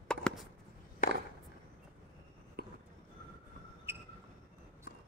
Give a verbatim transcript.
(no speech)